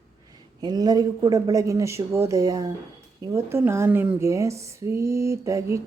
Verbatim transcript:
ಎಲ್ಲರಿಗೂ ಕೂಡ ಬೆಳಗಿನ ಶುಭೋದಯ. ಇವತ್ತು ನಾನು ನಿಮಗೆ ಸ್ವೀಟಾಗಿ